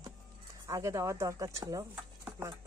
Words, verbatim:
আগে দেওয়ার দরকার ছিল মাখতে